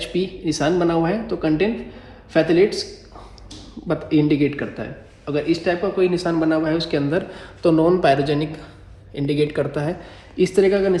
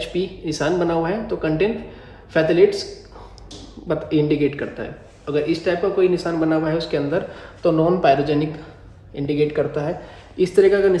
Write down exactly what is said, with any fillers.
H P निशान बना हुआ है तो कंटेंट फैथलेट्स बत इंडिकेट करता है। अगर इस टाइप का कोई निशान बना हुआ है उसके अंदर तो नॉन पायरोजेनिक इंडिकेट करता है। इस तरह का अगर